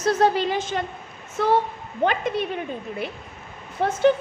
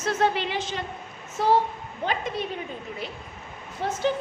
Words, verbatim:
This is the relation. So what we will do today, first of